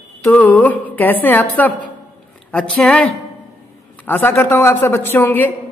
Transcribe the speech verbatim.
तो कैसे हैं आप सब? अच्छे हैं? आशा करता हूँ आप सब अच्छे होंगे।